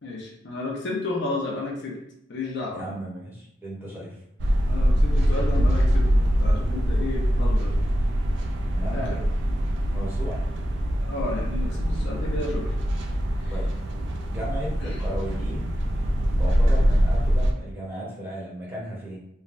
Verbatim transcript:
ماشي، انا لو كسبت وخلاص ابقى انا كسبت، ماليش يا دعوة. عم ماشي اللي انت شايفه. انا لو كسبت السؤال ده ابقى انا كسبت، عشان انت ايه بتهزر. مش يعني عارف. موضوع. اه يعني انا كسبت السؤال ده كده شكرا. طيب، جامعة القرويين تعتبر من أقدم الجامعات في العالم، مكانها فين؟